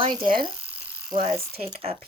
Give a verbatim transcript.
I did was take a